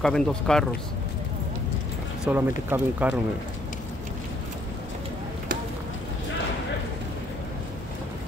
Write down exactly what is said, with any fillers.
Caben dos carros. Solamente cabe un carro, mira.